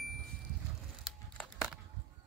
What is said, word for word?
(no speech)